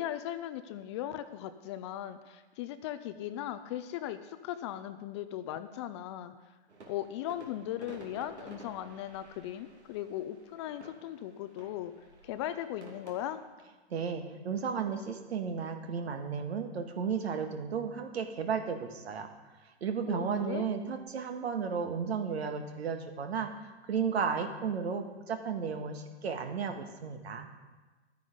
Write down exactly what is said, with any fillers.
에이아이 설명이 좀 유용할 것 같지만 디지털 기기나 글씨가 익숙하지 않은 분들도 많잖아. 어, 이런 분들을 위한 음성 안내나 그림, 그리고 오프라인 소통 도구도 개발되고 있는 거야? 네, 음성 안내 시스템이나 그림 안내문, 또 종이 자료 등도 함께 개발되고 있어요. 일부 오, 그래? 병원은 터치 한 번으로 음성 요약을 들려주거나 그림과 아이콘으로 복잡한 내용을 쉽게 안내하고 있습니다.